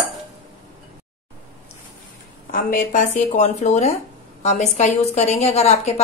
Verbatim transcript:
अब मेरे पास ये कॉर्नफ्लोर है, हम इसका यूज करेंगे। अगर आपके पास